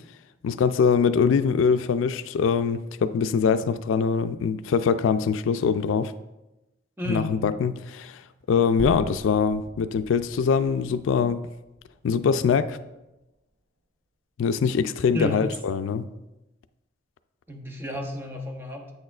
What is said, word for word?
Und das Ganze mit Olivenöl vermischt. Ähm, ich glaube, ein bisschen Salz noch dran und Pfeffer kam zum Schluss obendrauf, nach dem Mhm. Backen. Ähm, ja, und das war mit dem Pilz zusammen super, ein super Snack. Das ist nicht extrem Mhm. gehaltvoll, ne? Wie viel hast du denn davon gehabt?